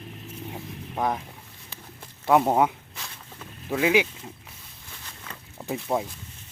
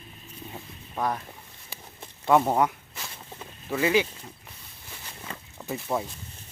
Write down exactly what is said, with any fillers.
นะครับปลาปลาหมอตัวเล็กๆเอาไปปล่อย